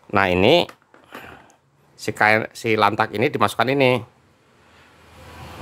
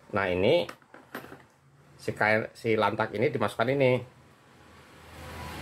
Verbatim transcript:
Nah ini si, kain, si lantak ini dimasukkan ini.